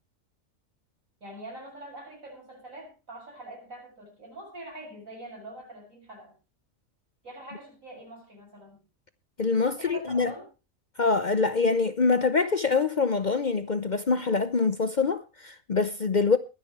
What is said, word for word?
يعني انا مثلا اخري في المسلسلات عشر حلقات بتاعت التركي. المصري العادي زينا اللي هو ثلاثين حلقه. دي اخر حاجه شفتيها ايه مصري مثلا؟ شفتي المصري حاجه في انا رمضان؟ اه لا يعني ما تابعتش قوي في رمضان، يعني كنت بسمع حلقات منفصلة. بس دلوقتي